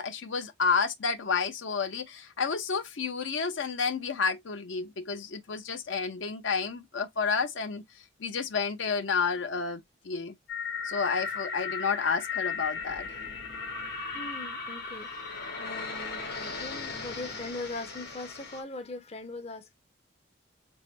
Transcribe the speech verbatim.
she was asked that why so early, I was so furious, and then we had to leave because it was just ending time uh, for us, and we just went in our uh, yeah. So I fo- I did not ask her about that. Hmm, okay. And I think what your friend was asking, first of all, what your friend was asking.